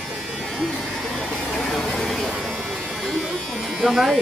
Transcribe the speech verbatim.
John ơi.